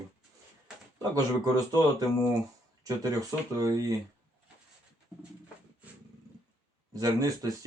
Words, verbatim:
Також використовуватиму чотирьохсотої зернистості